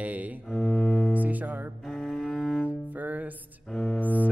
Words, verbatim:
A, C sharp, first,